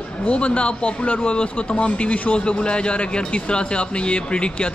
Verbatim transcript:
वो बंदा आप पॉपुलर हुआ है, उसको तमाम टीवी शोज़ पे बुलाया जा रहा है कि यार किस तरह से आपने ये प्रिडिक्ट किया